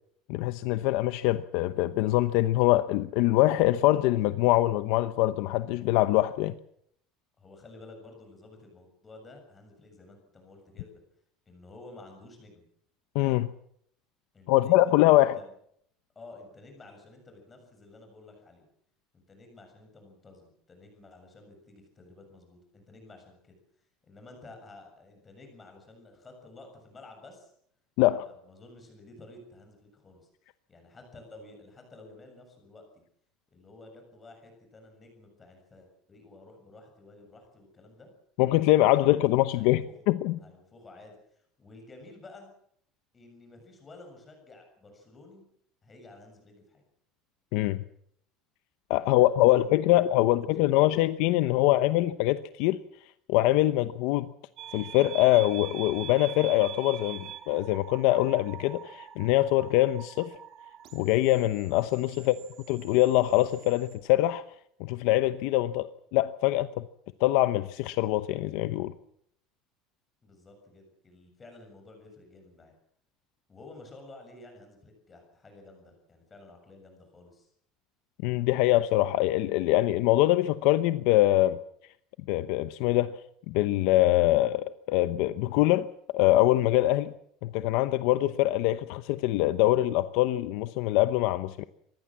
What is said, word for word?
إن باحس إن الفرقة ماشية ب ب بنظام تاني، إن هو ال الواحد الفرد للمجموعة والمجموعة للفرد، ما حدش بيلعب لوحده يعني. هو خلي بالك برضو اللي ظابط الموضوع ده هانز فليك زي ما انت ما قلت كده، ان هو ما عندوش نجم. إمم. هو انت الفرقة نجم كلها واحد. انت اه انت نجم علشان انت بتنفذ اللي انا بقول لك عليه، انت نجم عشان انت منتظم، انت نجم علشان بتيجي في التدريبات مظبوط، انت نجم عشان كده. انما انت ه... انت نجم علشان خدت اللقطة في الملعب بس. لأ. لا ما اظنش ان دي طريقة هانز فليك خالص. يعني حتى لو ي... حتى لو يامال نفسه دلوقتي اللي هو جت بقى حتة انا النجم بتاع الفريق واروح براحتي واجي براحتي والكلام ده، ممكن تلاقيهم قعدوا دكة الماتش هينفخوا الجاي. هينفخوا عادي. والجميل بقى ان مفيش ولا مشجع برشلوني هيجي على هانز فليك في حاجه. إمم. أ هو يعني هو سواء الفكرة هو الفكرة إن هو شايفين إن هو عامل حاجات كتير، وعامل مجهود في الفرقة، و و وبنى فرقة يعتبر زي ما زي ما كنا قُلنا قبل كده، إن هي يعتبر جاية من الصفر، وجاية من أصلًا نُص الفرقة. كنت بتقول يالّا خلاص الفرقة دي هتتسرّح ونشوف لعيبة جديدة، وأنت لأ، فجأة أنت بتطلّع من الفسيخ شربات يعني زي ما بيقولوا. بالظبط كده ال- فعلا الموضوع بيفرق جامد معاه. وهو ما شاء الله عليه يعني هانز فليك حاجه جامده، يعني فعلا عقليه جامده خالص. إمم، دي حقيقة بصراحة. ال ال يعني الموضوع ده بيفكّرني ب ب ب باسمه إيه ده، بال آآ ب بكولر آآ أول ما جه الأهلي. أنت كان عندك برضه الفرقة اللي هي كانت خسرت ال دوري الأبطال الموسم اللي قبله مع موسيماني.